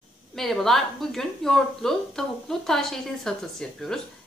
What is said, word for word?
Merhabalar, bugün yoğurtlu tavuklu tel şehriye salatası yapıyoruz.